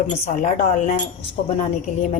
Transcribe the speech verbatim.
मसाला डालना है। उसको बनाने के लिए मैं